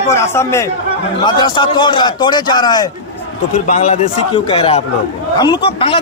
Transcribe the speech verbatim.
और असम में मदरसा तोड़ तोड़े जा रहा है, तो फिर बांग्लादेशी क्यों कह रहा है आप लोग? हम लोग को